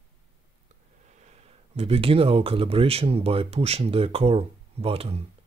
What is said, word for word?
We begin our calibration by pushing the core button.